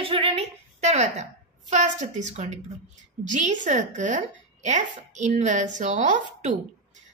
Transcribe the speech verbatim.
చూడండి. తర్వాత ఫస్ట్ తీసుకోండి. ఇప్పుడు G circle F inverse of two.